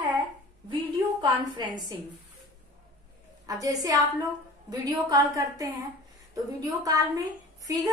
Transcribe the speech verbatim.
है video conferencing. अब जैसे आप लोग वीडियो कॉल करते हैं तो वीडियो कॉल में फिगर